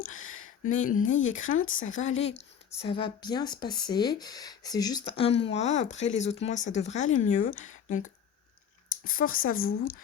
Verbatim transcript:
Mais n'ayez crainte, ça va aller, ça va bien se passer. C'est juste un mois, après les autres mois, ça devrait aller mieux. Donc, force à vous.